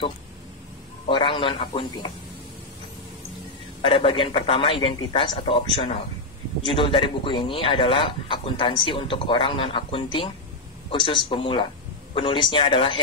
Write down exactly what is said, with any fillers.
untuk orang non-akunting. Pada bagian pertama, identitas atau opsional. Judul dari buku ini adalah Akuntansi untuk Orang Non-Akunting Khusus Pemula. Penulisnya adalah